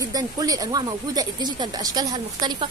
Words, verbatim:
جدا، كل الانواع موجوده، الديجيتال باشكالها المختلفه.